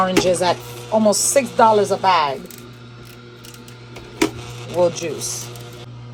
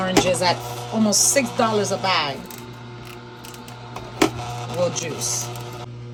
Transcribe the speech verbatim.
Oranges at almost six dollars a bag. Will juice.